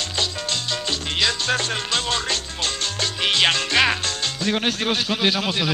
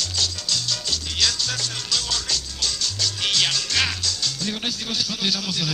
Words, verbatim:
Y este es el nuevo ritmo. Y Yanga. Así con esto continuamos.